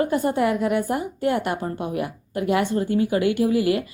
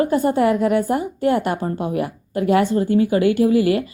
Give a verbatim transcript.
कसा तयार करायचा ते आता आपण पाहूया. तर गॅसवरती मी कढई ठेवलेली आहे